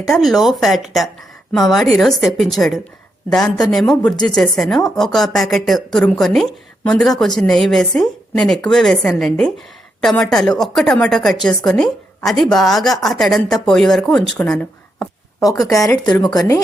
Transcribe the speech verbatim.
లో ఫ్యాట్ మా వాడు ఈరోజు తెప్పించాడు. దాంతోనేమో బుర్జీ చేశాను. ఒక ప్యాకెట్ తురుముకొని ముందుగా కొంచెం నెయ్యి వేసి, నేను ఎక్కువే వేసానులేండి, టమాటాలు ఒక్క టమాటా కట్ చేసుకొని అది బాగా ఆ తడంతా పోయే వరకు ఉంచుకున్నాను. ఒక క్యారెట్ తురుముకొని